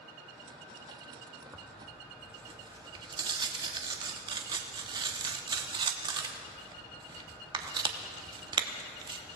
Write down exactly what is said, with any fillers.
(no speech)